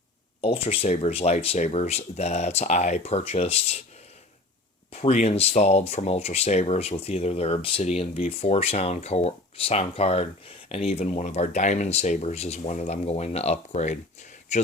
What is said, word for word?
Ultra Sabers lightsabers that I purchased pre-installed from Ultra Sabers with either their Obsidian V four sound, co sound card, and even one of our Diamond Sabers is one that I'm going to upgrade.